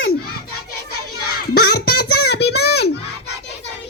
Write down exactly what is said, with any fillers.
भारताचा अभिमान,